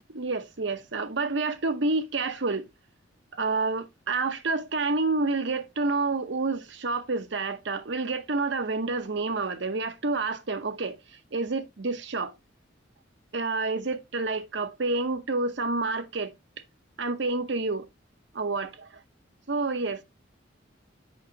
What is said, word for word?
Yes, yes, uh, but we have to be careful. Uh, after scanning, we'll get to know whose shop is that. Uh, we'll get to know the vendor's name over there. We have to ask them, okay, is it this shop? Uh, is it like uh, paying to some market? I'm paying to you, or what? So yes,